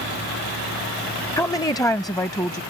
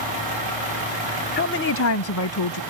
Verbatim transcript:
How many times have I told you?